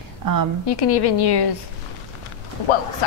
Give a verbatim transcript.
Um, you can even use, whoa, sorry.